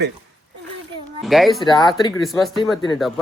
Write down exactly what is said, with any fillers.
Guys രാത്രി Christmas team എത്തിട്ടോ.